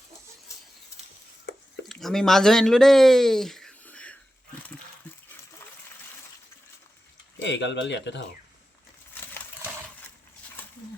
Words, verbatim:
আমি মাছ ধরে আনিলো দেই এই গাল বালি হাতে থাও